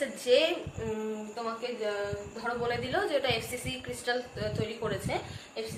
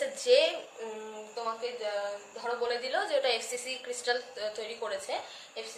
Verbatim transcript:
যে তোমাকে ধরো বলে দিল যে এটা এফসিসি ক্রিস্টাল তৈরি করেছে,